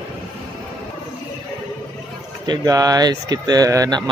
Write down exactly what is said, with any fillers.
Okay guys, kita nak